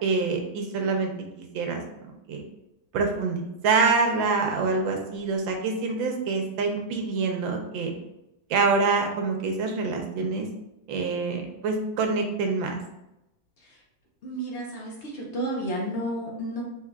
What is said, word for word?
eh, y solamente quisieras como que profundizarla o algo así, o sea, ¿qué sientes que está impidiendo que que ahora como que esas relaciones, eh, pues, conecten más? Mira, sabes que yo todavía no no